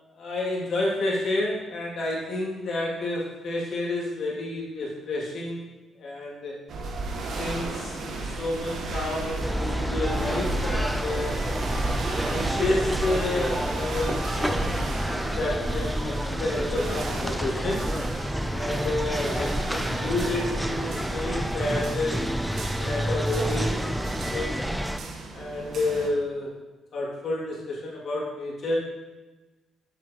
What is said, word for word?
I enjoy fresh air, and I think that uh, fresh air is very refreshing and uh, brings so much calm and energy to your life, and uh, diminishes uh, our that uh, the effort of nutrition. And uh, I use it to think that uh, that a very good and uh, thoughtful discussion about nature